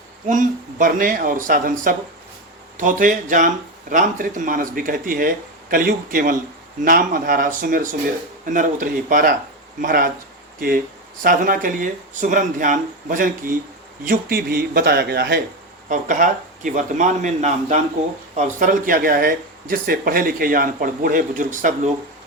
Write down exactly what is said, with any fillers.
उन बरने और साधन सब थोथे जान रामचरित मानस भी कहती है, कलयुग केवल नाम अधारा सुमिर सुमिर नर उतर ही पारा। महाराज के साधना के लिए सुमरन ध्यान भजन की युक्ति भी बताया गया है और कहा कि वर्तमान में नामदान को और सरल किया गया है, जिससे पढ़े लिखे या अनपढ़ बूढ़े बुजुर्ग सब लोग